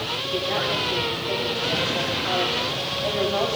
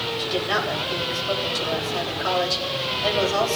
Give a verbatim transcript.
She did not make the musical into a college and was also